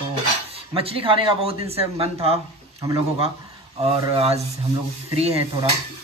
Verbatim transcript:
तो मछली खाने का बहुत दिन से मन था हम लोगों का, और आज हम लोग फ्री हैं थोड़ा,